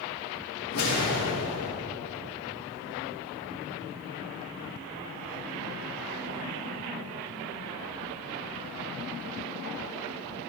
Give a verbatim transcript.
(no speech)